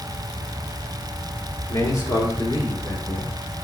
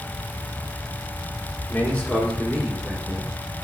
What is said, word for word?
Many scholars believe that the